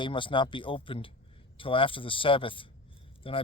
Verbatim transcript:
They must not be opened till after the Sabbath.